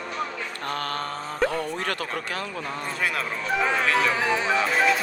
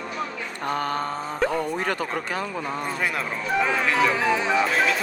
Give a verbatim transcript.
아, 더 오히려 더 그렇게 하는구나. 샤이나 그런 거 올리려고.